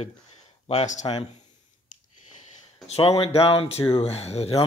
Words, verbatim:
last time. So I went down to the dump